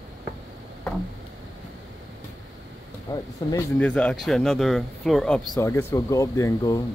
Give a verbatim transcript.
Alright, it's amazing. There's actually another floor up, so I guess we'll go up there and go